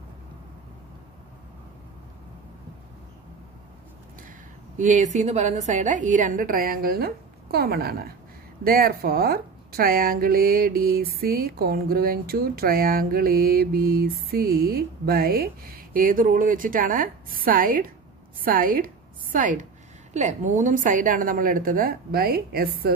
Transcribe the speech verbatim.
ഈ A C എന്ന് പറയുന്ന സൈഡ് ഈ രണ്ട് ട്രയാങ്കിളിന് കോമൺ ആണ്. Therefore, triangle A D C congruent to triangle A B C by ഏത് റൂൾ വെച്ചിട്ടാണ്? സൈഡ് സൈഡ് സൈഡ് അല്ലേ? മൂന്നും സൈഡാണ് നമ്മൾ എടുത്തത്. By S